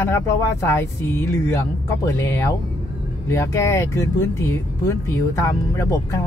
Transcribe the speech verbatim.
นะครับเพราะว่าสายสีเหลืองก็เปิดแล้วเหลือแค่คืนพื้นผิวพื้นผิวทำระบบ